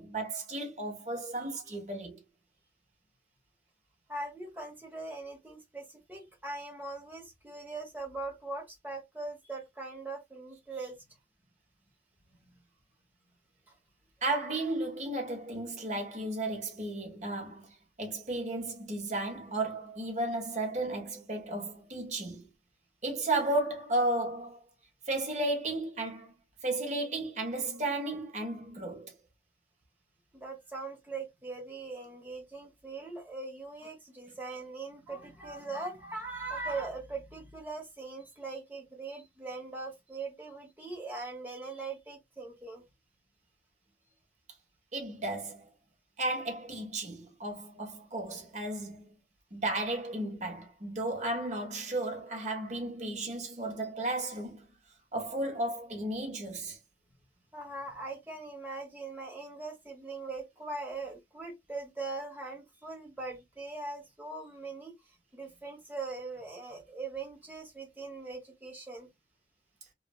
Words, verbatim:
but still offers some stability. Have you considered anything specific? I am always curious about what sparkles that kind of interest. I've been looking at the things like user experience, uh, experience design, or even a certain aspect of teaching. It's about uh, facilitating and facilitating understanding and growth. That sounds like really engaging field. Uh, U X design in particular, a particular seems like a great blend of creativity and analytic thinking. It does, and a teaching of of course has direct impact. Though I'm not sure I have been patience for the classroom, uh, full of teenagers. Uh, I can imagine my younger sibling were quite, quit the handful, but there are so many different uh, uh, adventures within education.